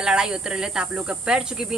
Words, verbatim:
लड़ाई होते रहे तो आप लोग का पैर चुकी भी